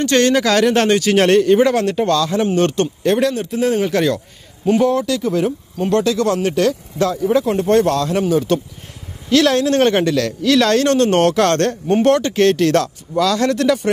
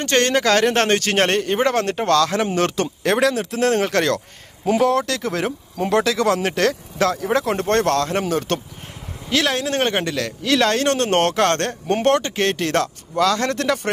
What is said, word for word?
ചെയ്യുന്ന കാര്യം എന്താണെന്ന് വെച്ച് കഴിഞ്ഞാൽ ഇവിടെ വന്നിട്ട് വാഹനം നിർത്തും. എവിടെയാണ് നിർത്തുന്നത് നിങ്ങൾക്കറിയോ? മുമ്പോട്ടേക്ക് വരും. മുമ്പോട്ടേക്ക് വന്നിട്ട് ഇതാ ഇവിടെ കൊണ്ടുപോയി വാഹനം നിർത്തും. ഈ ലൈന് നിങ്ങൾ കണ്ടില്ലേ? ഈ ലൈൻ ഒന്നും നോക്കാതെ മുമ്പോട്ട് കയറ്റി ഇതാ വാഹനത്തിന്റെ